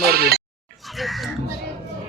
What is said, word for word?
वरती